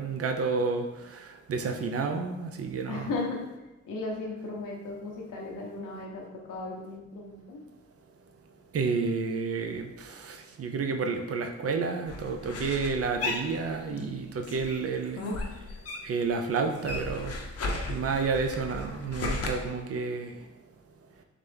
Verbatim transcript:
Un gato desafinado, así que no. ¿Y los instrumentos musicales? ¿Alguna vez has tocado algún instrumento? Eh, yo creo que por, por la escuela to, toqué la batería y toqué el, el, eh, la flauta, pero más allá de eso no, nunca como que